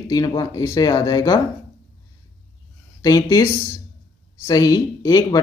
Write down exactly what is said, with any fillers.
तीन इससे आ जाएगा तैंतीस सही एक